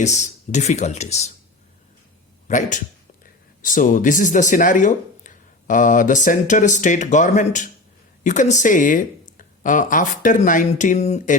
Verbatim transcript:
face difficulties, right? So this is the scenario. Uh, the center state government, you can say uh, after nineteen